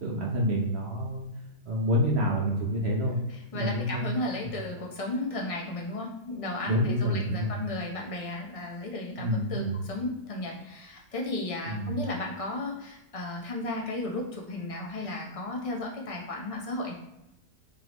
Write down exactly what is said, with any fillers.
Tự bản thân mình nó, ờ, muốn như nào là mình chụp như thế thôi. Vậy là cái cảm Ừm. hứng là lấy từ cuộc sống thường ngày của mình, đúng không? Đồ ăn Đúng, rồi đúng du rồi, lịch đúng rồi rồi. con người, bạn bè là lấy từ những cảm hứng Ừm, từ cuộc ừm. sống thường nhật. Thế thì, à, không biết Ừm. là bạn có, ờ, tham gia cái group chụp hình nào hay là có theo dõi cái tài khoản mạng xã hội?